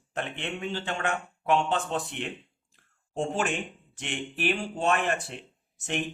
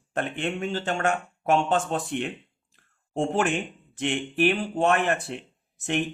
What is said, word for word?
তাহলে এম বিন্দুতে আমরা কম্পাস বসিয়ে ওপরে যে এম ওয়াই আছে সেই